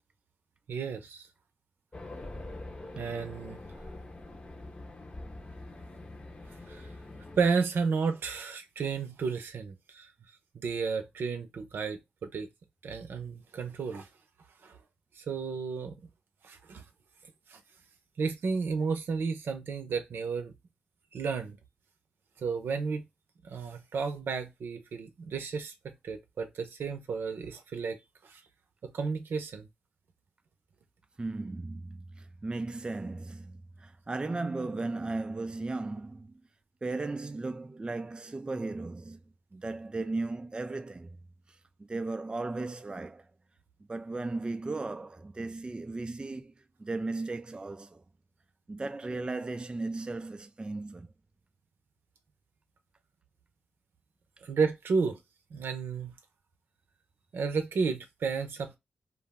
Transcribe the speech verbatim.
Yes, and parents are not trained to listen. They are trained to guide, protect, and, and control. So, listening emotionally is something that never learned. So, when we uh, talk back, we feel disrespected, but the same for us is feel like a communication. Hmm, makes sense. I remember when I was young, parents looked like superheroes, that they knew everything. They were always right. But when we grow up, they see we see their mistakes also. That realization itself is painful. That's true. And as a kid, parents are